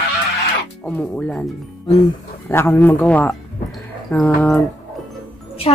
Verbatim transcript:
umuulan. Wala kami magawa. Nag